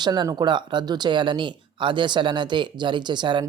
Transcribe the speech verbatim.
ఆంక్షలను కూడా రద్దు చేయాలని ఆదేశాలను అయితే జారీ చేశారండి.